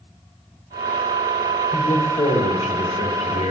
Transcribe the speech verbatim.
He looked forward to the fifth year.